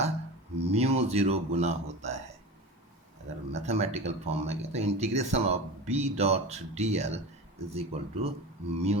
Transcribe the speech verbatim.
Mu zero गुना होता है। अगर मैथमेटिकल फॉर्म में गए तो integration of B dot D L is equal to mu